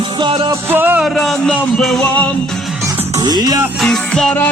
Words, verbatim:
Стара пора number one. Я і стара